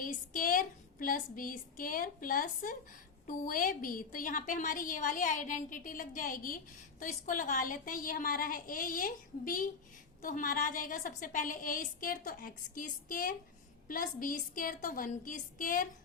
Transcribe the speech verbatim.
A square plus B square plus two A B. तो यहाँ पे हमारी ये वाली आइडेंटिटी लग जाएगी, तो इसको लगा लेते हैं। ये हमारा है ए, ये बी, तो हमारा आ जाएगा सबसे पहले ए स्क्वायर तो एक्स की स्क्वायर प्लस बी स्क्वायर तो वन की स्क्वायर